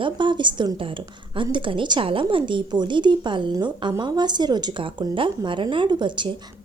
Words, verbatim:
భావిస్తుంటారు. అందుకని చాలామంది పోలి దీపాలను అమావాస్య రోజు కాకుండా మరనాడు వచ్చే